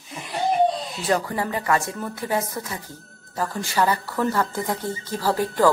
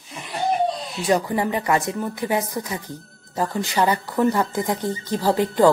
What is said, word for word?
যখন আমরা কাজের মধ্যে ব্যস্ত থাকি তখন সারাক্ষণ ভাবতে থাকি কিভাবে একটু